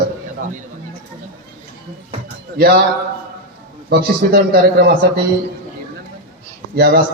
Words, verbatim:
या बक्षीस वितरण कार्यक्रमासाठी या व्यास